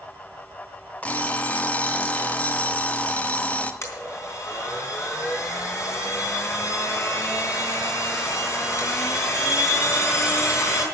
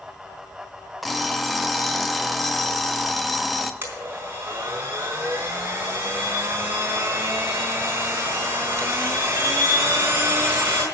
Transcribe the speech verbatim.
(no speech)